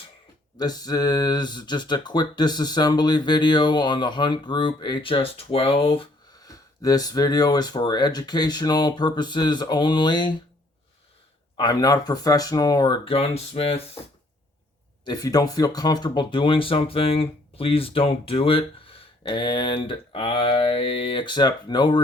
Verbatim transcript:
This is just a quick disassembly video on the Hunt Group H S twelve. This video is for educational purposes only. I'm not a professional or a gunsmith. If you don't feel comfortable doing something, please don't do it. And I accept no